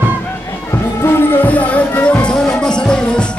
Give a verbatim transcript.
En público de allá, a ver, que vamos a ver los más alegres.